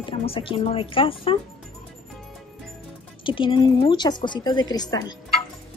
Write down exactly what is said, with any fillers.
Estamos aquí en lo de casa, que tienen muchas cositas de cristal.